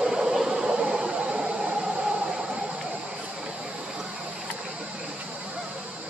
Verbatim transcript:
(no speech)